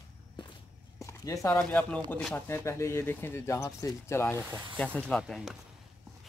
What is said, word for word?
ये सारा भी आप लोगों को दिखाते हैं। पहले ये देखें जहाँ से चलाया जाता है, कैसे चलाते हैं ये।